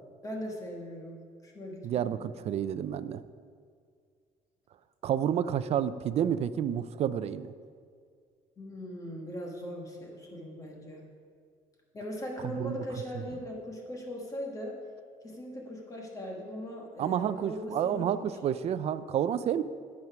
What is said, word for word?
Ben de sevmiyorum. Hoşuma gidiyor. Diyarbakır çöreği dedim ben de. Kavurma kaşarlı pide mi peki, muska böreği mi? Hmm, biraz zor bir şey, soru bence. Ya mesela kavurmalı Kavurma kaşar kaşarlı. değil de kuşkaş olsaydı kesinlikle kuşkaş derdim ama Ama ha e, kuş, kavurmasını ama ha kuşbaşı, ha kavurma sev.